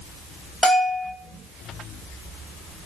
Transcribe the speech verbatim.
(no speech)